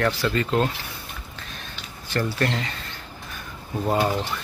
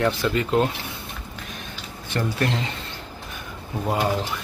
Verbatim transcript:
आप सभी को चलते हैं। वाह।